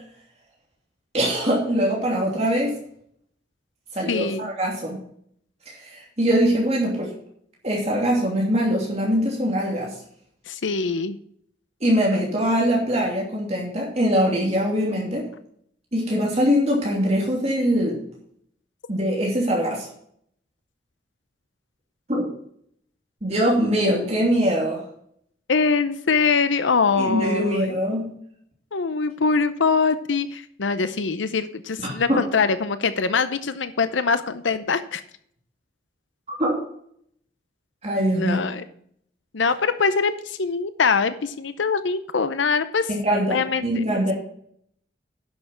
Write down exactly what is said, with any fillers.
Luego para otra vez salió Sí. sargazo. Y yo dije, bueno, pues es sargazo, no es malo, solamente son algas. Sí. Y me meto a la playa contenta, en la orilla obviamente, y que va saliendo cangrejos del, de ese sargazo. Dios mío, qué miedo. ¿En serio? Y me dio Ay. miedo. Ay, pobre Pati. No, yo sí, yo sí, yo es lo contrario, como que entre más bichos me encuentre, más contenta. Ay, Dios mío. No, no, pero puede ser en piscinita, en piscinita es rico, nadar, Me pues, encanta, me obviamente. encanta.